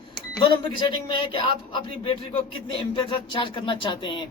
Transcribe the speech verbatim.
दो नंबर की सेटिंग में है कि आप अपनी बैटरी को कितने एम्पीयर तक चार्ज करना चाहते हैं।